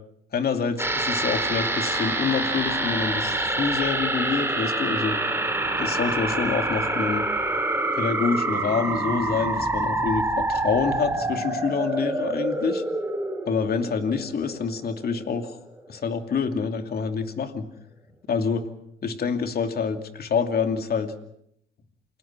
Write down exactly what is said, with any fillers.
Einerseits ist es ja auch vielleicht ein bisschen unnatürlich, wenn man das zu sehr reguliert, weißt du? Also, das sollte ja schon auch noch in 'nem pädagogischen Rahmen so sein, dass man auch irgendwie Vertrauen hat zwischen Schüler und Lehrer eigentlich. Aber wenn's halt nicht so ist, dann ist es natürlich auch ist halt auch blöd, ne? Dann kann man halt nix machen. Also, ich denke, es sollte halt geschaut werden, dass halt